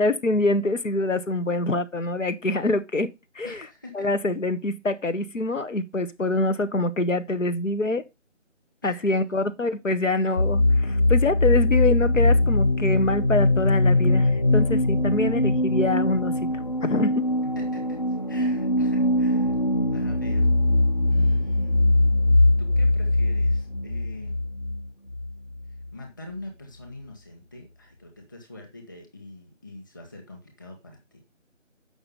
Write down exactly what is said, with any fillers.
Ya sin dientes y duras un buen rato, ¿no? De aquí a lo que pagas el dentista carísimo y, pues, por un oso como que ya te desvive así en corto y, pues, ya no pues, ya te desvive y no quedas como que mal para toda la vida. Entonces sí, también elegiría un osito. A ver, mm, ¿tú qué prefieres? Eh, ¿matar a una persona inocente? Ay, creo que esto es fuerte y, te- y, y va a ser complicado para ti.